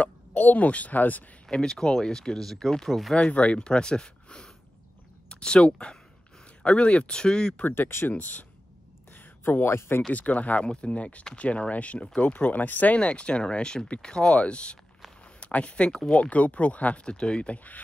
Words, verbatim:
almost has image quality as good as a GoPro. Very, very impressive. So I really have two predictions for what I think is going to happen with the next generation of GoPro. And I say next generation because I think what GoPro have to do, they